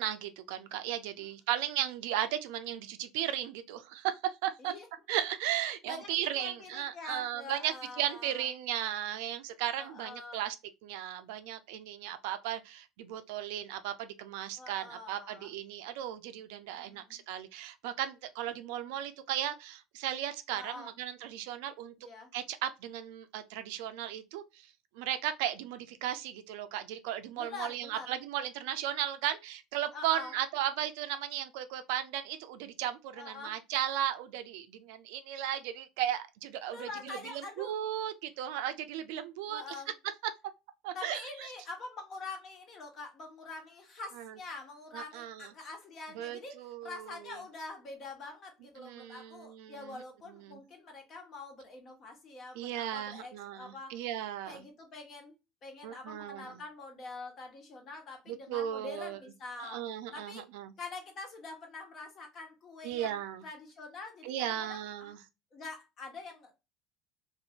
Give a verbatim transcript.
Nah gitu kan Kak, ya jadi paling yang di ada cuman yang dicuci piring gitu. Iya. Yang Banyak juga ya piring piringnya, heeh, banyak cucian heeh. piringnya, yang sekarang banyak Heeh. plastiknya, banyak ininya, apa-apa dibotolin, apa-apa dikemaskan, apa-apa Heeh. di ini, aduh jadi udah ndak enak Mhm. sekali. Bahkan te kalau di mall-mall itu Kak ya, saya lihat sekarang Heeh. makanan tradisional untuk Iya. catch up dengan, eee, tradisional itu, mereka kayak dimodifikasi gitu loh Kak. Jadi kalau di mall-mall Benar yang benar. apalagi mall internasional kan, klepon Heeh. atau apa itu namanya, yang kue-kue pandan itu udah dicampur dengan Heeh. matcha lah, udah di dengan inilah, jadi kayak juda Itu udah jadi lebih rasanya aduh. lembut gitu heeh, jadi lebih lembut. Heeh. Tapi ini, apa, mengurangi ini loh Kak, mengurangi Mmm, khasnya, mengurangi a heeh, keasliannya. Jadi rasanya betul. udah beda banget gitu loh menurut aku, ya Mmm, walaupun mhm. mungkin mereka mau berinovasi ya, ber Iya, apa, bereks heeh, apa, iya. kayak gitu pengen pengen apa, Heeh. mengenalkan model tradisional tapi dengan modern Betul, misal. heeh heeh Tapi heeh. karena kita sudah pernah merasakan kue Iya, yang tradisional jadi iya. kadang-kadang, ah, nggak ada yang